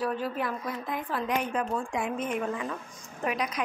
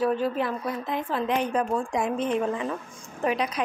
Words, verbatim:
जो जो भी आमको हेन्ता है संध्या बहुत टाइम भी हो गला न तो यहाँ